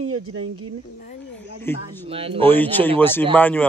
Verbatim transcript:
Hiyo jina nyingine. Oh, it was Emmanuel.